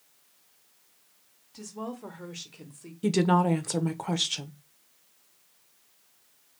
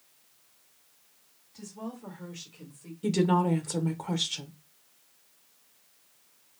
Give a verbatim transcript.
'Tis well for her she can see. He did not answer my question.